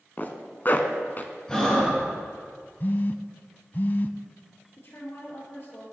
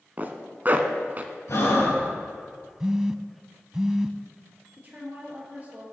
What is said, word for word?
To turn wild offers gold